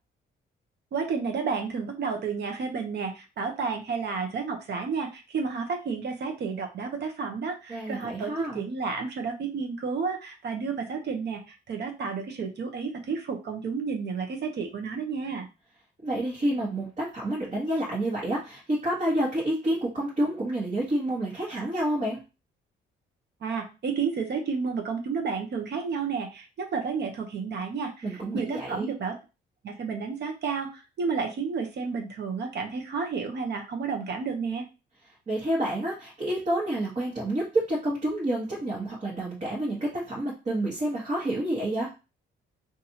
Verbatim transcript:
Quá trình này đó bạn thường bắt đầu từ nhà phê bình nè, bảo tàng hay là giới học giả nha, khi mà họ phát hiện ra giá trị độc đáo của tác phẩm đó, Ra rồi là họ vậy tổ chức ha. triển lãm, sau đó viết nghiên cứu á, và đưa vào giáo trình nè, từ đó tạo được cái sự chú ý và thuyết phục công chúng nhìn nhận lại cái giá trị của nó đó nha. Vậy thì khi mà một tác phẩm nó được đánh giá lại như vậy á, thì có bao giờ cái ý kiến của công chúng cũng như là giới chuyên môn lại khác hẳn nhau hông bạn? À, ý kiến giữa giới chuyên môn và công chúng đó bạn thường khác nhau nè, nhất là với nghệ thuật hiện đại nha. Mình cũng Nhiều nghĩ tác phẩm được vậy. bảo nhà phê bình đánh giá cao, nhưng mà lại khiến người xem bình thường á, cảm thấy khó hiểu hay là không có đồng cảm được nè. Vậy theo bạn á, cái yếu tố nào là quan trọng nhất giúp cho công chúng dần chấp nhận hoặc là đồng cảm với những cái tác phẩm mà từng bị xem là khó hiểu như vậy vậy?